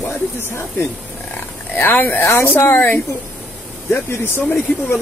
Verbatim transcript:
Why did this happen? I'm I'm sorry. People, Deputy, so many people were